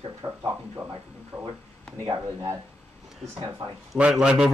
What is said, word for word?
talking to a microcontroller, and they got really mad. It's kind of funny. Live over.